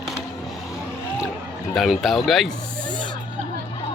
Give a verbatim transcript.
Ang daming tao guys.